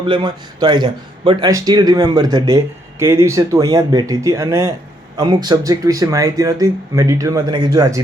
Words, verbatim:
Problem હોય તો આવી જાવ. But I still remember the day કે એ દિવસે તું અહીંયા જ બેઠી હતી અને અમુક સબ્જેક્ટ વિશે માહિતી નહોતી. મેં ડિટેલમાં તને કીધું આ